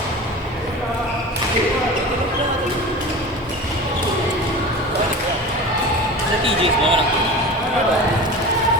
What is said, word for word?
Sa T J's ba?